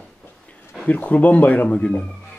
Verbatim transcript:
Bir Kurban Bayramı günü.